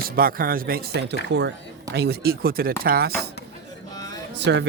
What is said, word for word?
by Kearns Bank Saint Court, and he was equal to the task, serving